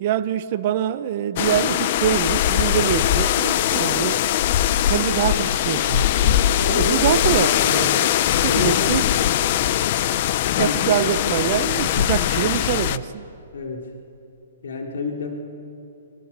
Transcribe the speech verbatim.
Ya diyor işte bana e, diğer iki soruncu sizin veriyorsunuz. Yani, hem de daha çok istiyorsunuz. Öbürü daha kolay. Sıcak sıcak parayla sıcak bir insan edersin. Evet. Yani tabii de